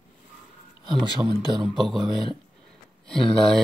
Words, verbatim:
Vamos a aumentar un poco a ver en la